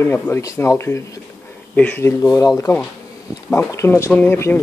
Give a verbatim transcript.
yaptılar. İkisini altı yüz beş yüz elli dolara aldık ama ben kutunun açılımını yapayım.